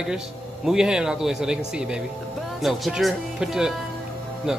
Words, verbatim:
Move your hand out the way so they can see it, baby. No, put your, put the, no.